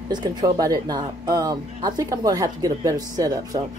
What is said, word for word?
It's controlled by that knob. Um, I think I'm going to have to get a better setup. So